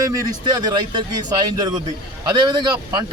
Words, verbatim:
మీరు ఇస్తే అది రైతుకి సాయం జరుగుద్ది. అదేవిధంగా పంట